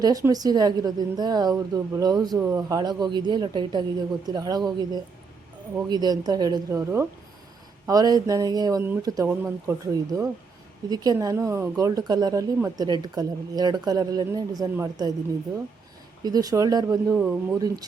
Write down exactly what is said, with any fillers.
ರೇಷ್ಮೆ ಸೀರೆ ಆಗಿರೋದ್ರಿಂದ ಅವ್ರದ್ದು ಬ್ಲೌಸು ಹಾಳಾಗೋಗಿದೆಯಾ ಇಲ್ಲ ಟೈಟ್ ಆಗಿದೆಯಾ ಗೊತ್ತಿಲ್ಲ, ಹಾಳಾಗೋಗಿದೆ ಹೋಗಿದೆ ಅಂತ ಹೇಳಿದ್ರು ಅವರು. ಅವರೇ ಇದು ನನಗೆ ಒಂದು ಮೀಟ್ರ್ ತೊಗೊಂಡು ಬಂದು ಕೊಟ್ಟರು. ಇದು ಇದಕ್ಕೆ ನಾನು ಗೋಲ್ಡ್ ಕಲರಲ್ಲಿ ಮತ್ತು ರೆಡ್ ಕಲರಲ್ಲಿ ಎರಡು ಕಲರಲ್ಲೇ ಡಿಸೈನ್ ಮಾಡ್ತಾಯಿದ್ದೀನಿ. ಇದು ಇದು ಶೋಲ್ಡರ್ ಬಂದು ಮೂರು ಇಂಚ್